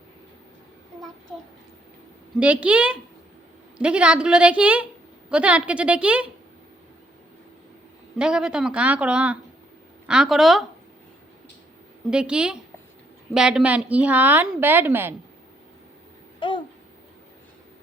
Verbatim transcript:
দেখি দেখি দাঁতগুলো দেখি কোথায় আটকেছে দেখি দেখাবে তো আমাকে আ করো আ আ করো দেখি ব্যাডম্যান ইহান ব্যাডম্যান